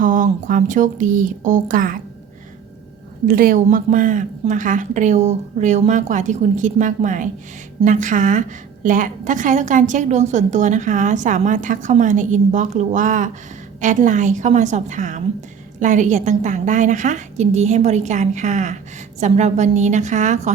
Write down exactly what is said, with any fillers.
ทองความโชคดีโอกาสเร็วมากๆนะคะเร็วเร็วมากกว่าที่คุณคิดมากมายนะคะและถ้าใครต้องการเช็คดวงส่วนตัวนะคะสามารถทักเข้ามาในอินบ็อกซ์หรือว่าแอดไลน์เข้ามาสอบถามรายละเอียดต่างๆได้นะคะยินดีให้บริการค่ะสำหรับวันนี้นะคะขอ